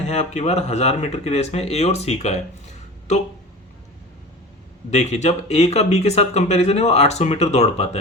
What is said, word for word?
है आपकी बार हजार मीटर की रेस में ए और सी का है। तो देखिए जब ए का बी के साथ कंपैरिजन है वो आठ सौ मीटर दौड़ पाता है।